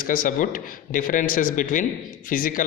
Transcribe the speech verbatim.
discuss about differences between physical